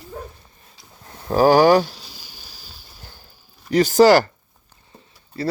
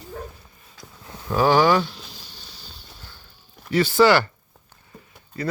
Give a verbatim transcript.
Ага. І все.